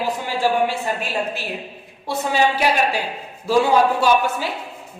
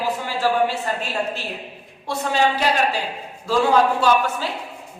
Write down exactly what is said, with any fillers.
मौसम में जब हमें सर्दी लगती है उस समय हम क्या करते हैं, दोनों हाथों को आपस में